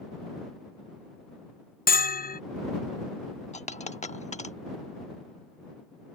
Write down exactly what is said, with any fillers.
(no speech)